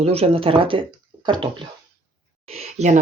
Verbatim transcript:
Буду вже натирати картоплю. Я